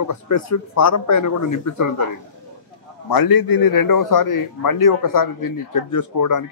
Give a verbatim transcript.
ఒక specific form పైన కూడా నింపించడం జరిగింది. మళ్ళీ దీన్ని రెండవసారి మళ్ళీ ఒకసారి దీన్ని చెక్ చేసుకోవడానికి